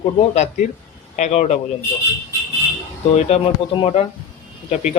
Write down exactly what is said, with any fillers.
করবো রাত্রির এগারোটা পর্যন্ত। তো এটা আমার প্রথম অর্ডার, এটা পিক